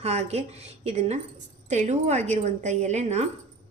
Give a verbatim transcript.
ಹಾಗೆ ಇದನ್ನು ತೆಳುವಾಗಿರುವಂಥ ಎಲೆನ